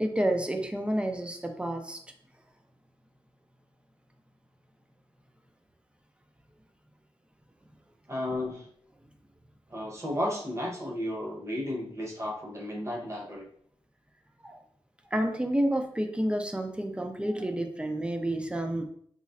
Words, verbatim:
It does, it humanizes the past. Uh, uh, so, what's next on your reading list after the Midnight Library? I'm thinking of picking up something completely different, maybe some